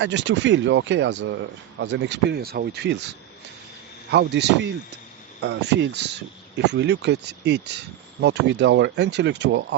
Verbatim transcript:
I just to feel okay as a as an experience how it feels, how this field uh, feels if we look at it not with our intellectual